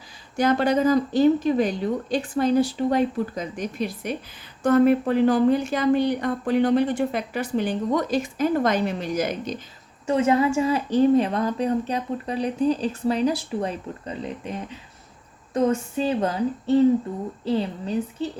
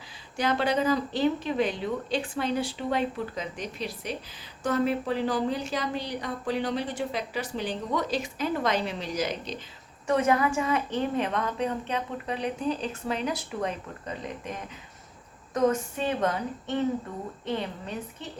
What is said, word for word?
तो यहाँ पर अगर हम m की value x minus two Y put कर दें फिर से, तो हमें पोलिनोमियल क्या मिल पोलिनोमियल के जो फैक्टर्स मिलेंगे वो x एंड y में मिल जाएंगे। तो जहाँ जहाँ m है वहाँ पे हम क्या पुट कर लेते हैं, x minus two Y put कर लेते हैं। तो सेवन इंटू एम मीन्स कि